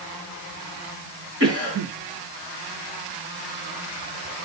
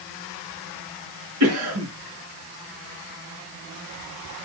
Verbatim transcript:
(no speech)